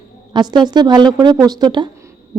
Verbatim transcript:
আস্তে আস্তে ভালো করে পোস্তটা